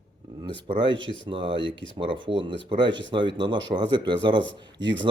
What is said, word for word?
не спираючись на якийсь марафон, не спираючись навіть на нашу газету. Я зараз їх знаю.